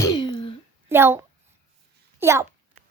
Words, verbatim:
Yep. Yep.